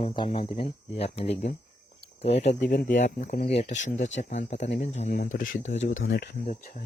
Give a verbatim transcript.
তার দিবেন, দিয়ে আপনি লিখবেন। তো এটা দিবেন, দিয়ে আপনি কোনো একটা সুন্দর চা পান পাতা নেবেন, মন্ত্রটি সিদ্ধ হয়ে যাবে, ধনেটা সুন্দর চা